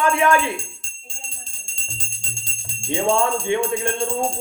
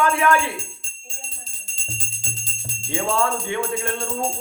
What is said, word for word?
ಆದಿಯಾಗಿ ದೇವಾನು ದೇವತೆಗಳೆಲ್ಲರೂ